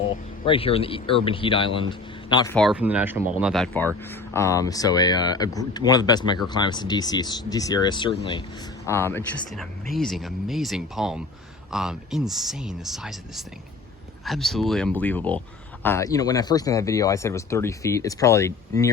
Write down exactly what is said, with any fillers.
right here in the urban heat island, not far from the National Mall, not that far. Um, so a, a, a one of the best microclimates in D C, D C area certainly, um, and just an amazing, amazing palm. Um, insane the size of this thing, absolutely unbelievable. Uh, you know, when I first made that video, I said it was thirty feet. It's probably near